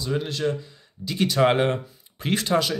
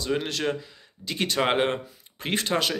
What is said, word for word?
persönliche digitale Brieftasche